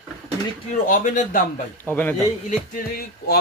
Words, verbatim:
electric ওভেনের দাম ভাই, এই ইলেকট্রিক